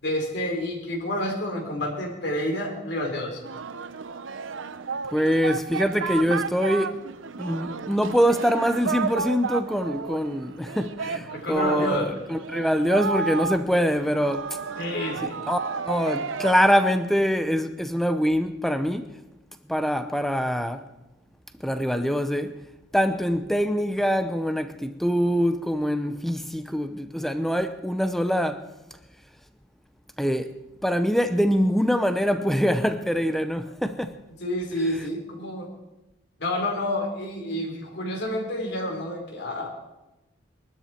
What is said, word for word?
De este, ¿y que cómo lo ves con el combate Pereira-Rival de Oz? Pues fíjate que yo estoy... No puedo estar más del cien por ciento con, con, con, con Rivaldiós porque no se puede, pero sí. Sí, no, no, claramente es, es una win para mí, para, para, para Rivaldiós, eh. Tanto en técnica como en actitud, como en físico, o sea, no hay una sola... Eh, para mí de, de ninguna manera puede ganar Pereira, ¿no? Sí, sí, sí, como... No, no, no, y, y curiosamente dijeron, ¿no? De que, ah,